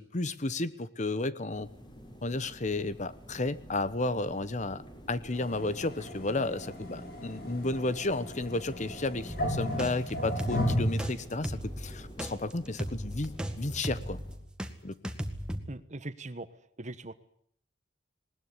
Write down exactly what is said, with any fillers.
plus possible pour que, ouais, quand on va dire, je serai, bah, prêt à avoir, heu, on va dire, à accueillir ma voiture parce que voilà, ça coûte, bah, une une bonne voiture, en tout cas une voiture qui est fiable et qui consomme pas, qui est pas trop kilométrée et cetera, ça coûte on se rend pas compte, mais ça coûte vite vite cher, quoi, le coup. Mmh, effectivement, effectivement.